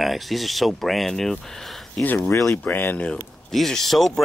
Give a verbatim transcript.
These are so brand new. These are really brand new. These are so brand